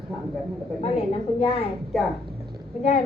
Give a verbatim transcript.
ถามกันให้เราไปมาเล่นน้ำคุณยายจ้ะคุณยาย